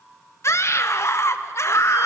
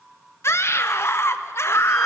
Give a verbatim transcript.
Ah! Ah!